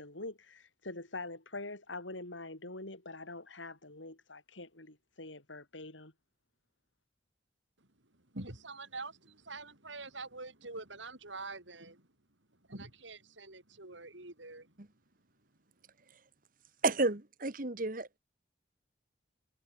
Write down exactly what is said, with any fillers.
the link to the silent prayers. I wouldn't mind doing it, but I don't have the link, so I can't really say it verbatim. Can someone else do silent prayers? I would do it, but I'm driving, and I can't send it to her either. I can do it.